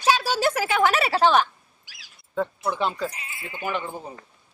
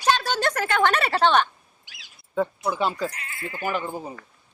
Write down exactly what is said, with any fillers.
चार दोन दिवसांनी काय होणार आहे का तवा? थोडं काम कर, मी तर तोंडाकडे बघू नको.